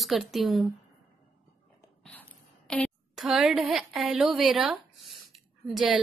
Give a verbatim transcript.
करती हूँ। And third है एलोवेरा जेल।